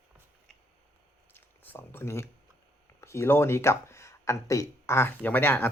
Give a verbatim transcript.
สองตัวนี้ฮีโร่นี้กับอันติอ่ะยังไม่ได้อ่าน